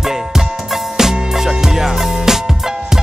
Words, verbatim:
Yeah, check me out.